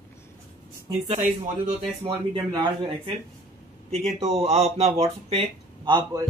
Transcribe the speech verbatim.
इस साइज मौजूद होते हैं, स्मॉल, मीडियम, लार्ज, एक्सेल। ठीक है, तो आप अपना व्हाट्सएप पे आप